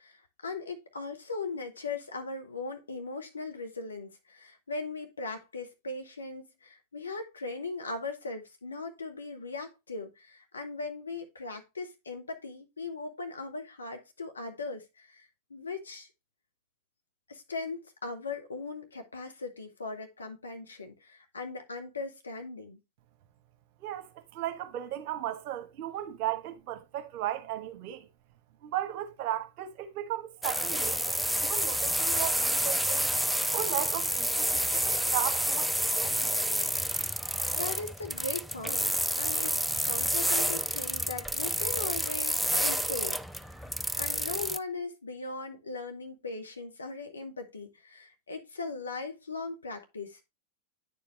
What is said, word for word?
And it also nurtures our own emotional resilience. When we practice patience, we are training ourselves not to be reactive. And when we practice empathy, we open our hearts to others, which strengthens our own capacity for a compassion and understanding. Yes, it's like a building a muscle. You won't get it perfect right anyway. But with practice, it becomes second nature. Even noticing your impatience or lack of patience doesn't start too much again. That is a great point, and it's comforting to think that we can always improve. And no one is beyond learning patience or empathy. It's a lifelong practice.